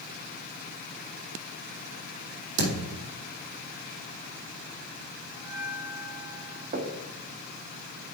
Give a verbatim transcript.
(no speech)